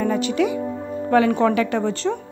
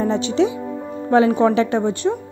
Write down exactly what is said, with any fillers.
నచ్చితే వాళ్ళని కాంటాక్ట్ అవ్వచ్చు.